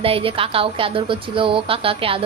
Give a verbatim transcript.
এই যে কাকা ওকে আদর করছিল, ও কাকাকে আদর